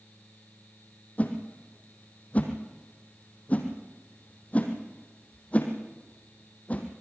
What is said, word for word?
(no speech)